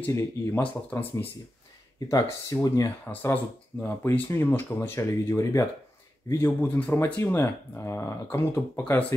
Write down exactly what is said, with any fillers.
и масло в трансмиссии. Итак, сегодня сразу поясню немножко в начале видео, ребят. Видео будет информативное, кому-то покажется